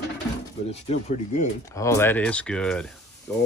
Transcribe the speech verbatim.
but it's still pretty good. Oh, that is good.